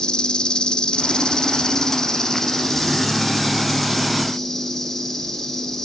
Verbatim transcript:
(no speech)